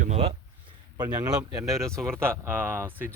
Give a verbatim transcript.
അപ്പോൾ ഞങ്ങളും എൻ്റെ ഒരു സുഹൃത്ത് സിജു